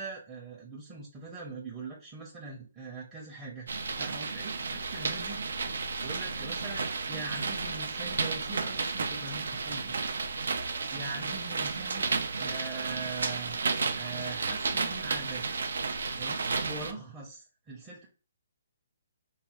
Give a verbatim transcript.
آآ الدروس المستفادة ما بيقولكش مثلًا آآ كذا حاجة، لأ هو تلاقيه في آخر الفيديو يقول لك مثلًا يا عزيزي المشاهد هو في حاجة اسمها إبراهيم حفني، يا عزيزي المشاهد آآ آآ حسن من عاداتك، ملخص سلسلة